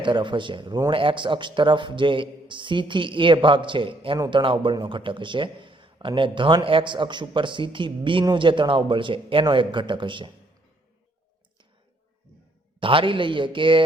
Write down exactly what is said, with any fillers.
તરફ હશે. ઋણ એક્સ અક્ષ તરફ જે સી થી એ ભાગ છે એનું તણાવ બળનો ઘટક હશે અને ધન એક્સ અક્ષ ઉપર સી થી બી નું જે તણાવ બળ છે એનો એક ઘટક હશે. ધારી લઈએ કે